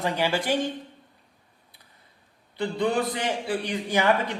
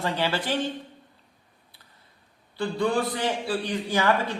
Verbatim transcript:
संख्याएं बचेंगी। तो दो से तो यहाँ पे